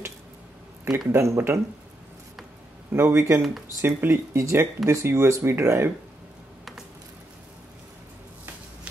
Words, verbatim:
click done button. Now we can simply eject this U S B drive.